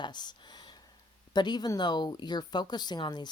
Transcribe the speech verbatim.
But even though you're focusing on these